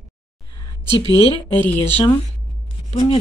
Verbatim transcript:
Теперь режем помидор.